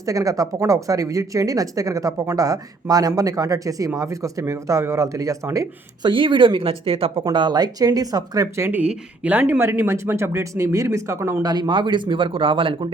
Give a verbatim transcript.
నచ్చితే కనుక తప్పకుండా ఒకసారి విజిట్ చేయండి. నచ్చితే కనుక తప్పకుండా మా నెంబర్ని కాంటాక్ట్ చేసి మా ఆఫీస్కి వస్తే మిగతా వివరాలు తెలియజేస్తామండి. సో ఈ వీడియో మీకు నచ్చితే తప్పకుండా లైక్ చేయండి, సబ్స్క్రైబ్ చేయండి. ఇలాంటి మరిన్ని మంచి మంచి అప్డేట్స్ని మీరు మిస్ కాకుండా ఉండాలి, మా వీడియోస్ మీ వరకు రావాలనుకుంటే